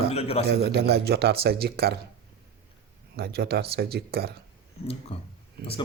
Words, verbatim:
da nga jotaat sa jikkar nga jotaat sa jikkar. D'accord.